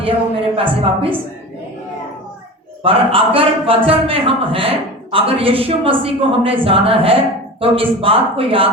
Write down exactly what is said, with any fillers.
ये वो मेरे पैसे वापिस। पर अगर वचन में हम हैं, अगर यीशु मसीह को हमने जाना है, तो इस बात को याद